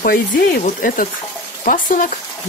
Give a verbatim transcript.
По идее, вот этот пасынок